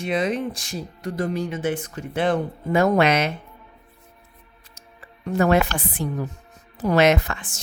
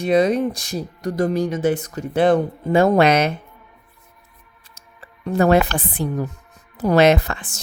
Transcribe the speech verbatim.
diante do domínio da escuridão não é, não é facinho, não é fácil.